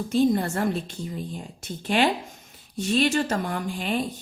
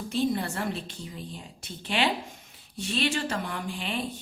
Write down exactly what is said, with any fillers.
तीन नज़म लिखी हुई है। ठीक है, ये जो तमाम है